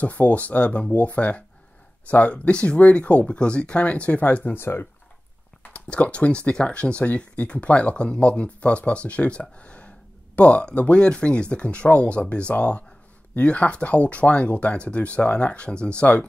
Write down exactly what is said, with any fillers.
to force urban warfare. So this is really cool because it came out in two thousand two. It's got twin stick action, so you, you can play it like a modern first person shooter. But the weird thing is the controls are bizarre. You have to hold triangle down to do certain actions, and so